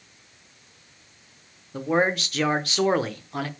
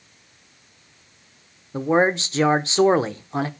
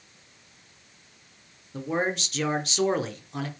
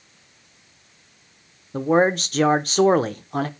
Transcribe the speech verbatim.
The words jarred sorely on